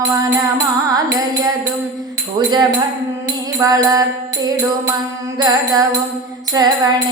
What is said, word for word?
വനമാലയതും ഭുജഭംഗി വളർത്തിടുമംഗതവും ശ്രവണ